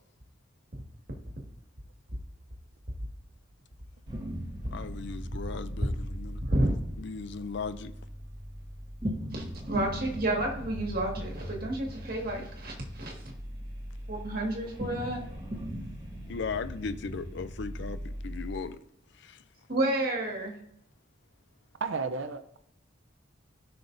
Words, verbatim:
I only use GarageBand in a minute. Be using Logic. Logic? Yeah, a lot of people use Logic, but don't you have to pay like four hundred for that? No, I could get you a free copy if you want it. Where? I had that.